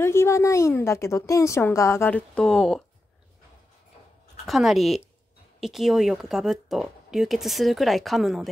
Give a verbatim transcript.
悪気はないんだけど、テンションが上がると、かなり勢いよくガブッと流血するくらい噛むので、